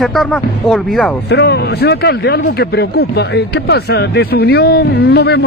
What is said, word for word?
Setarma olvidados. Pero, señor alcalde, algo que preocupa, eh, ¿qué pasa? De su unión no vemos